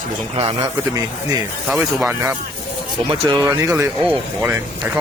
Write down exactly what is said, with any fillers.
สมุทรสงครามนะครับก็จะมีนี่ท้าวเวสสุวรรณนะครับผมมาเจออันนี้ก็เลยโอ้ขอเลย